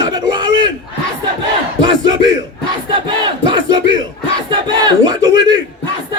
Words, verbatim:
Elizabeth Warren. Pass the bill. Pass the bill. Pass the bill. Pass the bill. Pass the bill. What do we need? Pass the